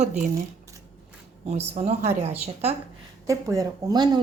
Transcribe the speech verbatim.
години. Ось воно гаряче, так? Тепер у мене